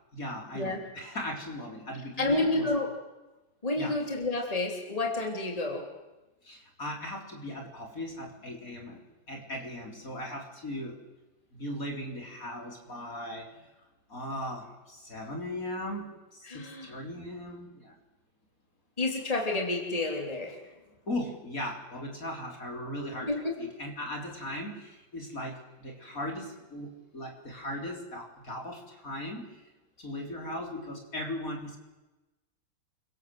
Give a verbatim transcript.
Yeah, I Yeah. I actually love it. At the And beginning, when it you was go when you yeah. go to the office, what time do you go? I I have to be at the office at eight a m at eight a m. So I have to be leaving the house by uh seven a m, six thirty a m. Yeah. Is traffic a big deal in there? Oh yeah, Bogota have a really hard traffic, and a- at the time, it's like the hardest, like the hardest uh, gap of time to leave your house because everyone is